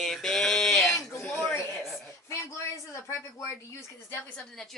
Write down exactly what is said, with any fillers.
Baby. Fanglorious. Fanglorious is a perfect word to use because it's definitely something that you